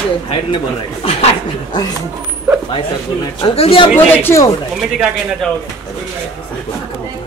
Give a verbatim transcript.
Height ने बोल रहा है भाई सर। अंकल जी आप बहुत अच्छे हो। मम्मी जी क्या कहना चाहोगे?